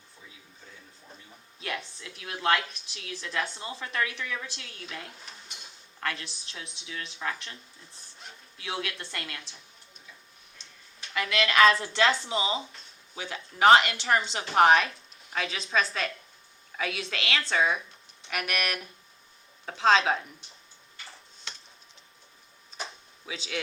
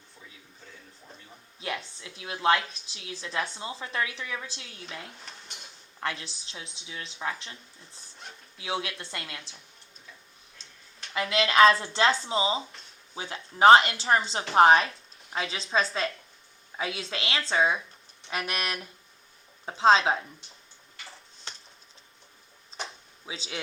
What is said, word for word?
before you even put it in the formula? Yes, if you would like to use a decimal for thirty-three over two, you may. I just chose to do it as fraction. It's, you'll get the same answer. Okay. And then as a decimal, with not in terms of pi, I just press the, I use the answer, and then the pi button, which is